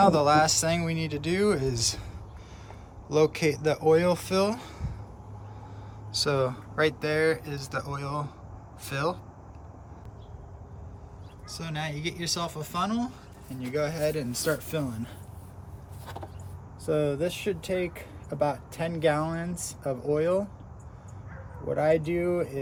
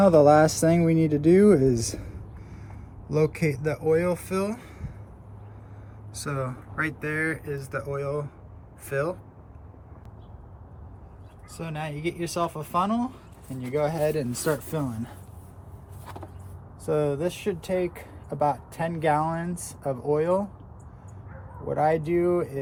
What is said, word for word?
Now the last thing we need to do is locate the oil fill. So right there is the oil fill. So now you get yourself a funnel and you go ahead and start filling. So this should take about ten gallons of oil. What I do is